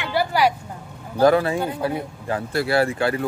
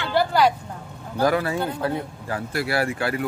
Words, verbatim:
डर रहा है इतना। डरो नहीं, जानते हो क्या अधिकारी लोग